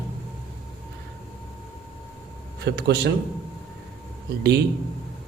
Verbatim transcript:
Fifth question, D.